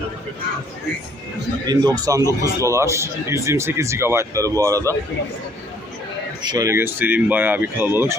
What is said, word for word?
bin doksan dokuz dolar. yüz yirmi sekiz gigabaytları bu arada. Şöyle göstereyim, bayağı bir kalabalık.